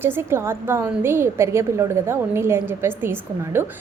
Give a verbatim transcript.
వచ్చేసి క్లాత్ బాగుంది, పెరిగే పిల్లోడు కదా ఉన్నీలే అని చెప్పేసి తీసుకున్నాడు.